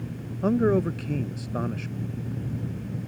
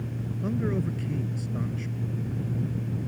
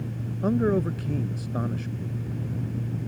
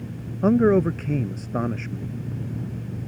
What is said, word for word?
Unger overcame astonishment.